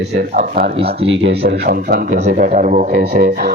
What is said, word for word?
আপনার স্ত্রী গেছেন, সন্তান গেছে, বেটার বউ গেছে,